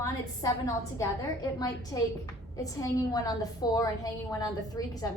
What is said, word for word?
on it's seven altogether. It might take, it's hanging one on the four and hanging one on the three because that